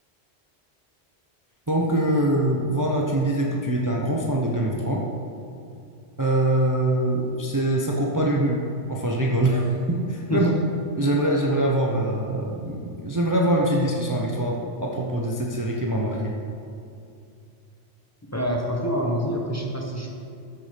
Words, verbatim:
Donc euh, voilà, tu me disais que tu étais un grand fan de Game of Thrones. Euh, c'est- ça court pas le... Enfin, je rigole. Mais bon, j'aimerais, j'aimerais avoir, euh, j'aimerais avoir une petite discussion avec toi à propos de cette série qui m'a marqué. Bah, franchement, allons-y. Après, je sais pas si je